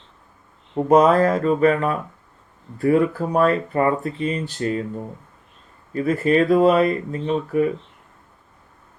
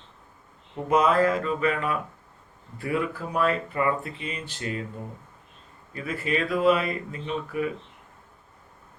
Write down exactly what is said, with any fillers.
ഉപായ രൂപേണ ദീർഘമായി പ്രാർത്ഥിക്കുകയും ചെയ്യുന്നു. ഇത് ഹേതുവായി നിങ്ങൾക്ക്